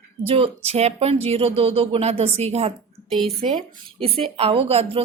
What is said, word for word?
जो छः point zero दो दो गुना दस की घात तेईस है, इसे अवोगाद्रो